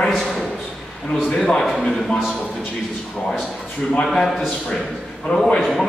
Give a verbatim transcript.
grace course. And it was there that I committed myself to Jesus Christ through my Baptist friends. But I always wanted